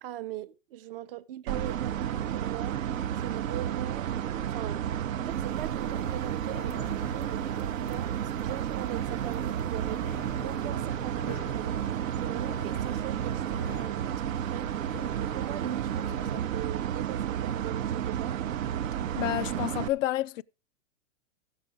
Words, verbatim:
Ah, mais je m'entends hyper bien avec moi. C'est vraiment. Enfin, en fait, c'est pas que je m'entends bien avec elle, avec la c'est bien sûr avec sa famille, ou avec aucun certain que je connais. C'est vraiment essentiel qu'elle se comprenne, qu'elle se comprenne. Et pour moi, limite, je pense que ça peut dépasser la personne comme ça. Bah, je pense un peu pareil parce que